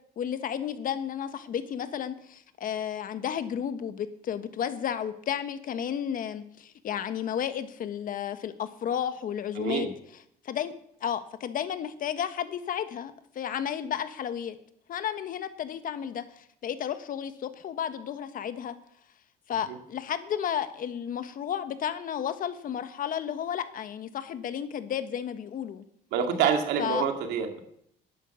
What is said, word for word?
واللي ساعدني في ده إن أنا صاحبتي مثلًا آآ عندها جروب وبت بتوزّع وبتعمل كمان آه، يعني موائد في ال في الأفراح والعزومات، جميل. فدايم آه، فكانت دايمًا محتاجة حد يساعدها في عمايل بقى الحلويات، فأنا من هنا ابتديت أعمل ده، بقيت أروح شغلي الصبح وبعد الضهر أساعدها، اهم. فلحد ما المشروع بتاعنا وصل في مرحلة اللي هو لأ، يعني صاحب بالين كدّاب زي ما بيقولوا، ما أنا كنت عايز ف أسألِك الموضوع النقطة ديّة.